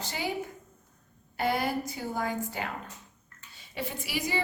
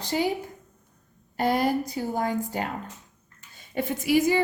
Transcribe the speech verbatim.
shape and two lines down. If it's easier